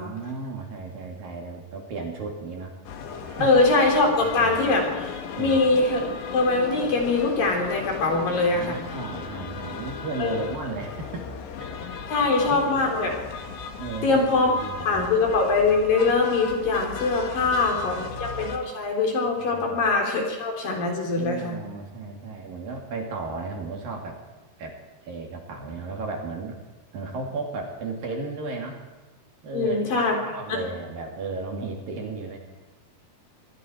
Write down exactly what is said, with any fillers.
อ๋อใช่ใช่ใช่เราเปลี่ยนชุดอย่างนี้เนาะเออใช่ชอบตัวการที่แบบมีเฮอร์ไมโอนี่แกมีทุกอย่างในกระเป๋ามาเลยอะค่ะเพื่อนเลยม่อนเลยใช่ชอบมากแบบเตรียมพร้อมอ่านคือกระเป๋าใบเล็กๆแล้วมีทุกอย่างเสื้อผ้าของจำเป็นต้องใช้คือชอบชอบมากๆคือชอบฉากนั้นสุดๆเลยค่ะใช่ใช่เหมือนก็ไปต่อนะผมก็ชอบแบบแบบเอกระเป๋าเนี่ยแล้วก็แบบเหมือนเขาพกแบบเป็นเต็นท์ด้วยเนาะเอออืมใช่ชอบเลยแบบเออเรามีเต็นท์อยู่ใน